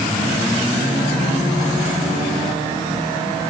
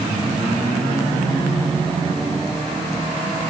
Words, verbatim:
(no speech)